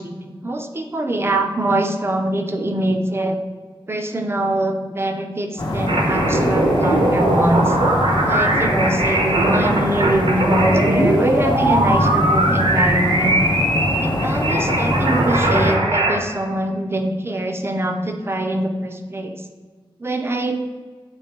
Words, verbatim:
Most people react more strongly to immediate personal benefits than abstract long-term ones. Like, you know, saving money, living better, or having a nicer home environment. It always technically say it like there's someone who then cares enough to try in the first place. When I